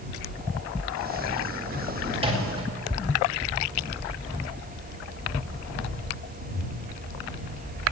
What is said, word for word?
(no speech)